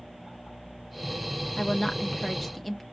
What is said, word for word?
I will not encourage the